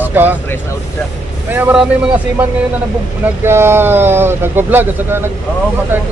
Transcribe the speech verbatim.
Ka? Stress out siya. Kaya maraming mga seaman ngayon na nag, nag, uh, nag-vlog at saka nag- oh,